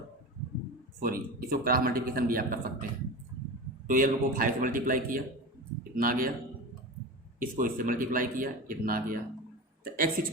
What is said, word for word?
Sorry इसको cross multiplication भी आप कर सकते हैं। ट्वेल्व को फाइव से मल्टीप्लाई किया इतना गया, इसको इससे मल्टीप्लाई किया इतना गया, तो एक्स